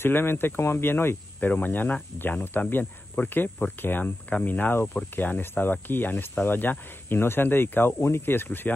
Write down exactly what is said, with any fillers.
Posiblemente coman bien hoy, pero mañana ya no tan bien. ¿Por qué? Porque han caminado, porque han estado aquí, han estado allá y no se han dedicado única y exclusivamente